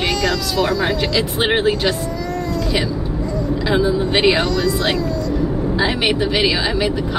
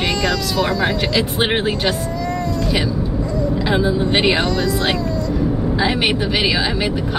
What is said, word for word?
Jacob's form. It's literally just him. And then the video was like, I made the video, I made the